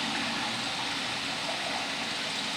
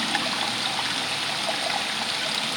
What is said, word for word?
(no speech)